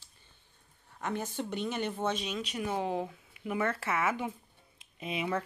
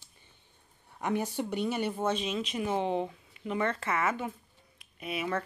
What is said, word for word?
A minha sobrinha levou a gente no, no mercado. É, o mercado